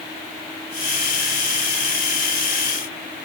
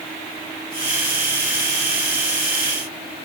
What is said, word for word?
(no speech)